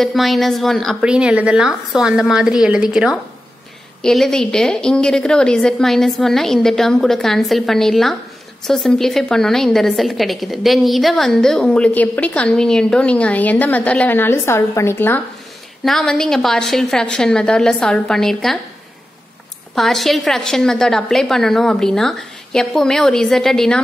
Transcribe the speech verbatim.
z minus one அப்படின்னு எழுதலாம். So அந்த மாதிரி எழுதிக்கிறோம். எழுதிட்டு இங்க இருக்கிற ஒரு z minus one இந்த டேர்ம் கூட கேன்சல் பண்ணிடலாம். ஸோ சிம்பிளிஃபை பண்ணோன்னா இந்த ரிசல்ட் கிடைக்குது. தென் இதை வந்து உங்களுக்கு எப்படி கன்வீனியன்ட்டோ நீங்கள் எந்த மெத்தடில் வேணாலும் சால்வ் பண்ணிக்கலாம். நான் வந்து இங்கே பார்ஷியல் ஃப்ராக்ஷன் மெத்தடில் சால்வ் பண்ணியிருக்கேன். பார்ஷியல் ஃப்ராக்ஷன் மெத்தட் அப்ளை பண்ணணும் அப்படின்னா எப்பவுமே ஒரு இசட்டை டினாமினேட்டர்